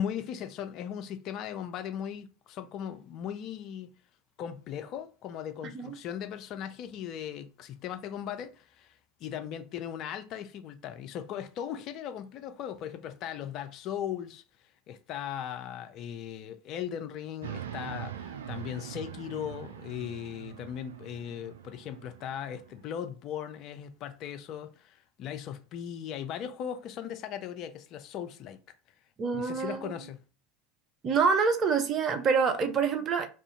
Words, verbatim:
muy difícil, son, es un sistema de combate muy, son como muy complejo, como de Ujú. construcción de personajes y de sistemas de combate, y también tiene una alta dificultad. Y eso es, co- es todo un género completo de juegos. Por ejemplo, está los Dark Souls, está eh, Elden Ring, está también Sekiro, eh, también, eh, por ejemplo, está este Bloodborne, es, es parte de eso, Lies of P. Hay varios juegos que son de esa categoría, que es la Souls-like. No sé si los Mm, conoces. no, no los conocía, pero, y por ejemplo,